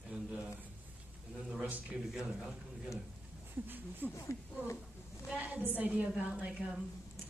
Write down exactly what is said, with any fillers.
And uh, and then the rest came together. How'd it come together? Well, Matt had this idea about like um,